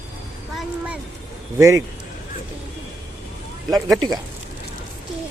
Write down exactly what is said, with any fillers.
One month. Very good. గట్టిగా